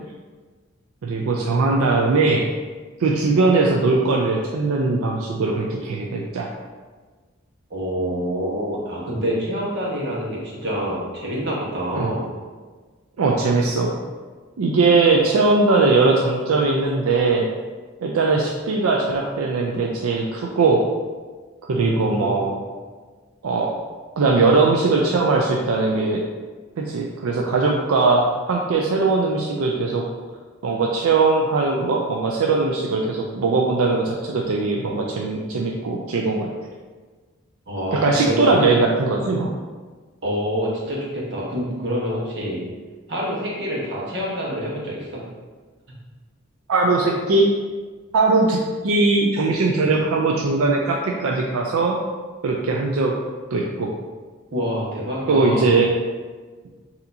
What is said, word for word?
그리고 정한 다음에 그 주변에서 놀 거를 찾는 방식으로 그렇게 계획을 짜. 어, 아, 근데 체험단이라는 게 진짜 재밌나 보다. 어, 어, 재밌어. 이게 체험단에 여러 장점이 있는데, 일단은 식비가 절약되는 게 제일 크고, 그리고 뭐, 어, 그다음 여러 음식을 체험할 수 있다는 게 크지. 그래서 가족과 함께 새로운 음식을 계속 뭔가 체험하는 거, 뭔가 새로운 음식을 계속 먹어본다는 것 자체도 되게 뭔가 재밌, 재밌고 즐거운 것 같아. 약간 어, 식도락 여행 그러면, 같은 거지, 뭐. 어, 진짜 좋겠다. 그, 그러면 혹시 하루 세 끼를 다 체험단으로 해본 적 있어? 하루 세끼 하루 두 끼 점심 저녁하고 중간에 카페까지 가서 그렇게 한 적도 있고. 우와, 또 대박이다. 이제